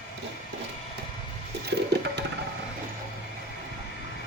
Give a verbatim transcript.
(no speech)